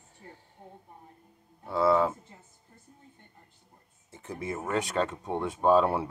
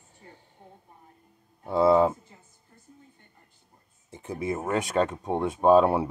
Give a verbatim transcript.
Uh, it could be a risk. I could pull this bottom one